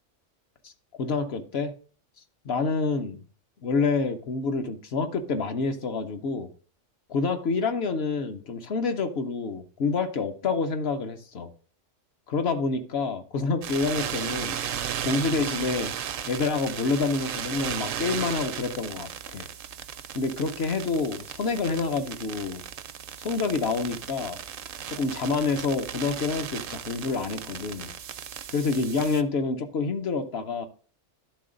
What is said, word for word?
고등학교 때? 나는 원래 공부를 좀 중학교 때 많이 했어가지고, 고등학교 일 학년은 좀 상대적으로 공부할 게 없다고 생각을 했어. 그러다 보니까 고등학교 일 학년 때는 공부 대신에 애들하고 몰려다니면서 맨날 막 게임만 하고 그랬던 것 같아. 근데 그렇게 해도 선행을 해놔가지고 성적이 나오니까 조금 자만해서 고등학교 일 학년 때 진짜 공부를 안 했거든. 그래서 이제 이 학년 때는 조금 힘들었다가